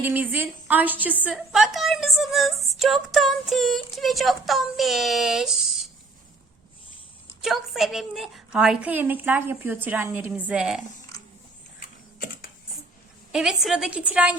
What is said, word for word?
Elimizin aşçısı. Bakar mısınız? Çok tontik ve çok tombiş. Çok sevimli. Harika yemekler yapıyor trenlerimize. Evet, sıradaki tren